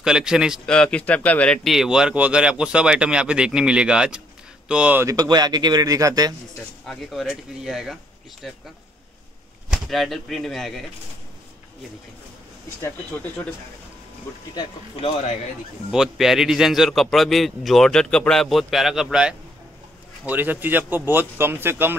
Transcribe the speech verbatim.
Collection किस type का variety है, वर्क वगैरह आपको सब आइटम यहाँ पे देखने मिलेगा आज। तो दीपक भाई आगे की वेरायटी दिखाते हैं। जी सर, आगे का वेरायटी फिर ये आएगा इस टाइप का, ब्राइडल प्रिंट में आएगा। ये देखिए इस टाइप के छोटे छोटे बुट्टी टाइप का फ्लावर आएगा। ये देखिए बहुत प्यारी डिजाइन और कपड़ा भी जॉर्जेट कपड़ा है, बहुत प्यारा कपड़ा है। और ये सब चीज आपको बहुत कम से कम